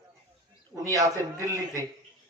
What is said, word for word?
উনি আছেন দিল্লিতে,